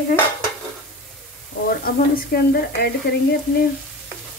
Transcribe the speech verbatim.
हैं। और अब हम इसके अंदर ऐड करेंगे अपने